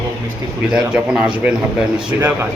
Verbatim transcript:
বিধায়ক যখন আসবেন হাবড়ায় নিশ্চয়ই